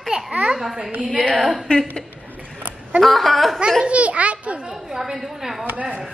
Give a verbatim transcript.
Yeah. Uh-huh. Let me see, I can. I told you, I've been doing that all day.